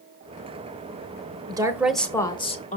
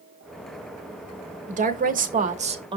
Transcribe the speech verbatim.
Dark red spots